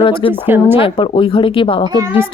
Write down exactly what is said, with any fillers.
আজকে ঘুম নেই, একবার ওই ঘরে গিয়ে বাবাকে